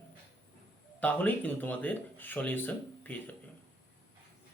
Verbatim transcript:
তাহলেই কিন্তু তোমাদের সলিউশন পেয়ে যাবে।